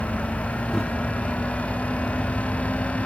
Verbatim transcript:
(no speech)